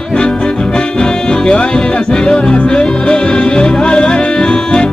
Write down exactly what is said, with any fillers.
Que baile la señora, la señorita, la señorita,